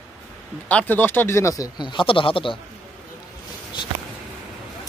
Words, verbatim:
আট থেকে দশটা ডিজাইন আছে। হ্যাঁ হাতাটা হাতাটা